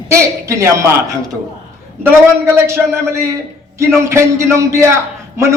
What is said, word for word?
e kini amma thang tu. Dalawan election emily kinong ken kinong dia